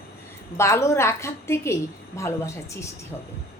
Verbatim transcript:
ভালো রাখার থেকেই ভালোবাসার সৃষ্টি হবে।